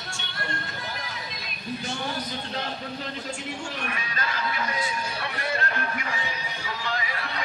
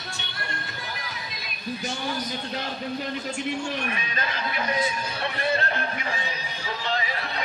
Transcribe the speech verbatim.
Udang मतदार बंधुओं को